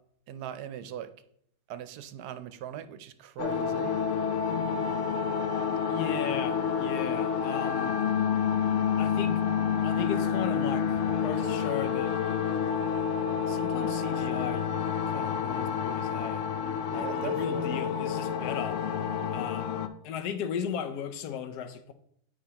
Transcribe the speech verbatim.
in that image, like, and it's just an animatronic, which is crazy. Yeah, yeah. Um, I think I think it's kind of like goes to show that sometimes C G I kind of movies, hey, the real deal is just better. Um, and I think the reason why it works so well in Jurassic Park